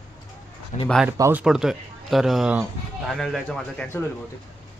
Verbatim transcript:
आणि बाहेर पाऊस पडतोय तर ठाण्याला जायचं माझं कॅन्सल होईल बहुतेक.